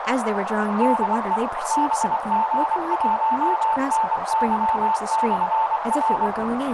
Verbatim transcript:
As they were drawing near the water, they perceived something looking like a large grasshopper springing towards the stream, as if it were going in.